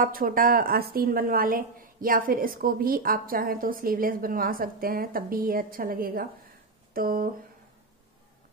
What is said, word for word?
आप छोटा आस्तीन बनवा लें, या फिर इसको भी आप चाहें तो स्लीवलेस बनवा सकते हैं, तब भी ये अच्छा लगेगा। तो